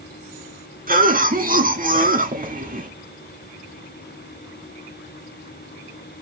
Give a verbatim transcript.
(no speech)